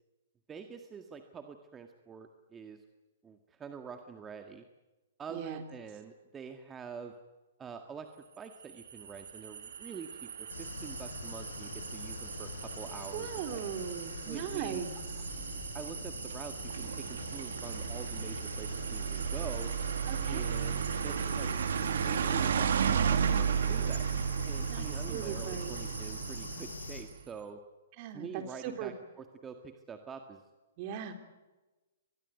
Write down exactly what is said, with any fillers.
Vegas' like public transport is kind of rough and ready, other Yes. than they have uh, electric bikes that you can rent, and they're really cheap. They're fifteen bucks a month, and you get to use them for a couple hours a day, Oh, which means nice. I looked up the routes. You can take them to and from all the major places you can go, Okay. and it's like fifteen bucks a month and you get to do that. And I mean, That's I'm in my really early great. twenties and in pretty good shape, so to Yeah, me, that's riding back and super forth to go pick stuff up is Yeah.